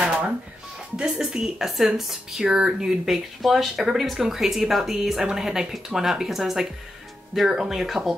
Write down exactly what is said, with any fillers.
on. This is the Essence Pure Nude Baked Blush. Everybody was going crazy about these. I went ahead and I picked one up because I was like, there are only a couple